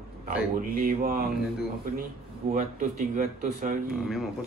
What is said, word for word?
Tak boleh bang. Apa ni, dua ratus tiga ratus sehari. Ha, memang